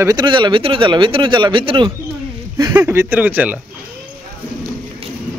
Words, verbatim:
भितर चलो भितर चलो भितर चलो भितर भितर को चलो।